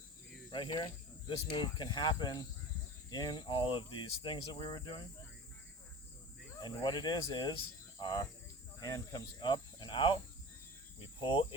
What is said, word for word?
right here. This move can happen in all of these things that we were doing. And what it is is our hand comes up and out. We pull